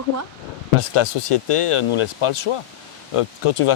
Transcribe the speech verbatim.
Pourquoi ? Parce que la société ne nous laisse pas le choix. Euh, quand tu vas